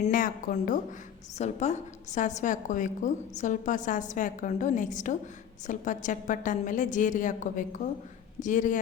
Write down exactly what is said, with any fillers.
ಎಣ್ಣೆ ಹಾಕ್ಕೊಂಡು ಸ್ವಲ್ಪ ಸಾಸಿವೆ ಹಾಕ್ಕೋಬೇಕು. ಸ್ವಲ್ಪ ಸಾಸಿವೆ ಹಾಕ್ಕೊಂಡು ನೆಕ್ಸ್ಟು ಸ್ವಲ್ಪ ಚಟ್ಪಟ್ ಅಂದಮೇಲೆ ಜೀರಿಗೆ ಹಾಕ್ಕೋಬೇಕು. ಜೀರಿಗೆ